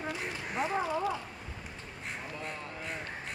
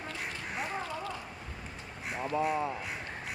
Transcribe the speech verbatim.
Baba, baba. Baba.